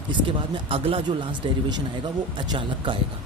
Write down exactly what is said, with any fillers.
इसके बाद में अगला जो लास्ट डेरिवेशन आएगा वो अचालक का आएगा।